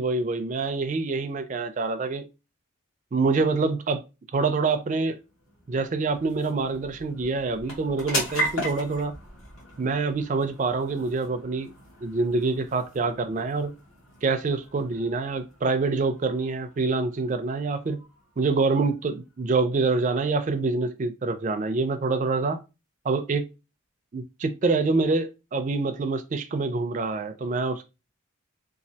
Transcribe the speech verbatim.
वही वही मैं यही यही मैं कहना चाह रहा था कि मुझे मतलब अब थोड़ा थोड़ा अपने, जैसे कि आपने मेरा मार्गदर्शन किया है अभी, तो मेरे को लगता है कि थोड़ा थोड़ा मैं अभी समझ पा रहा हूँ कि मुझे अब अपनी ज़िंदगी के साथ क्या करना है और कैसे उसको जीना है। प्राइवेट जॉब करनी है, फ्रीलांसिंग करना है, या फिर मुझे गवर्नमेंट जॉब की तरफ जाना है, या फिर बिजनेस की तरफ जाना है। ये मैं थोड़ा थोड़ा सा अब एक चित्र है जो मेरे अभी मतलब मस्तिष्क में घूम रहा है, तो मैं उस